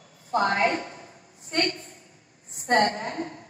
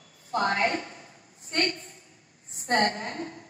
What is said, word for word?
five, six, seven,